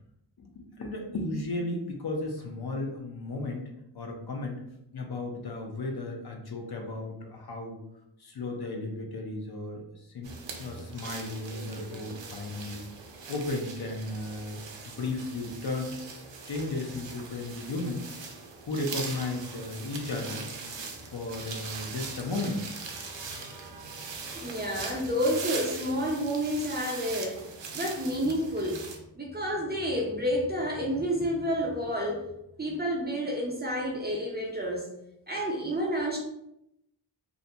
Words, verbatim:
And usually because a small moment or comment about the weather, a joke about how slow the elevator is, or sim- a smile when the door finally open can uh, briefly turn strangers into friendly humans who recognize uh, each other for uh, just a moment. Yeah, those uh, small moments are rare but meaningful because they break the invisible wall people build inside elevators and even a